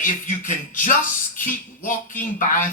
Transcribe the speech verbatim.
If you can just keep walking by